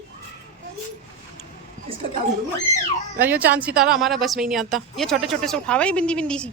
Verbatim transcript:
अरे चांद सितारा हमारा बस में ही नहीं आता। ये छोटे छोटे से उठावा ही बिंदी बिंदी सी।